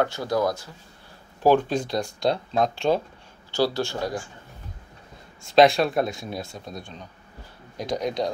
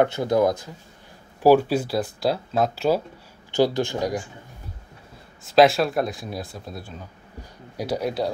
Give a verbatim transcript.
আটশো দেওয়া আছে। ফোর পিস ড্রেসটা মাত্র চোদ্দোশো টাকা, স্পেশাল কালেকশন নিয়ে আসছে আপনাদের জন্য। এটা এটা